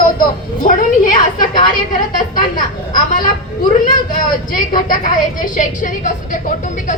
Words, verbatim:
होतो. म्हणून हे असं कार्य करत असताना आम्हाला पूर्ण जे घटक आहे, जे शैक्षणिक असू दे, कौटुंबिक